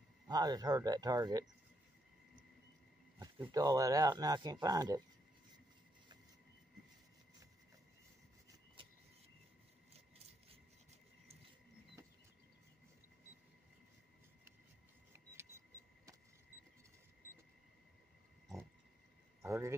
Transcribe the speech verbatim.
I just heard that target. I scooped all that out, and now I can't find it. I heard it again.